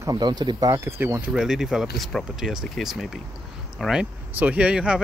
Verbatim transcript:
come down to the back if they want to really develop this property, as the case may be. All right, so here you have it.